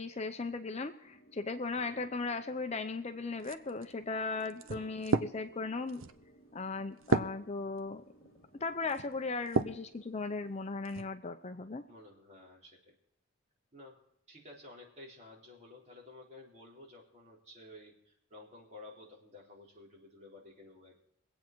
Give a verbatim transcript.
এই সাজেশনটা দিলাম সেটাই করে নাও। একটা তোমরা আশা করি ডাইনিং টেবিল নেবে, তো সেটা তুমি ডিসাইড করে নাও। তো তারপরে আশা করি আর বিশেষ কিছু তোমাদের মনে হয় না নেওয়ার দরকার হবে। হ্যাঁ সেটাই। না ঠিক আছে, অনেকটাই সাহায্য হলো। তাহলে তোমাকে আমি বলবো যখন হচ্ছে ওই রং টং করাবো তখন দেখাবো, ছবি টবি তুলে বা ডেকে নেবো।